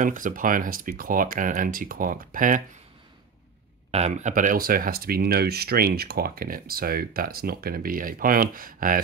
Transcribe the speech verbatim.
because a pion has to be quark and an anti-quark pair. Um, but it also has to be no strange quark in it, so that's not going to be a pion. Uh,